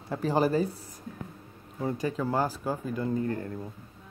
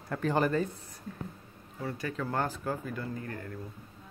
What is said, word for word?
Happy holidays. When you take your mask off, you don't need it anymore.